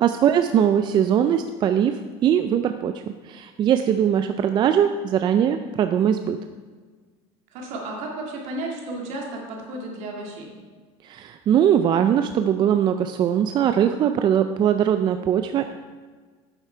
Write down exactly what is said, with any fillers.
Освой основы, сезонность, полив и выбор почвы. Если думаешь о продаже, заранее продумай сбыт. Хорошо, а как вообще понять, что участок подходит для овощей? Ну, важно, чтобы было много солнца, рыхлая, плодородная почва